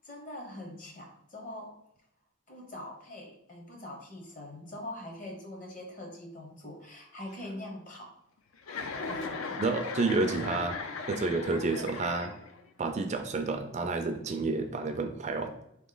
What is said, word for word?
真的很强。之后不找配，哎，不找替身，之后还可以做那些特技动作，还可以那样跑。然后就有一集他在做一个特技的时候，他把自己脚摔断，然后他还是很敬业把那本拍完。